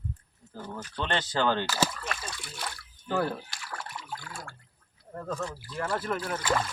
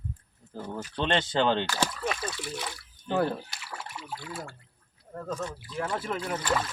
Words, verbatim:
চলে এসছে আবার ওইটা।